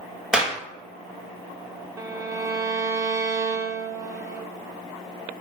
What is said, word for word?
(no speech)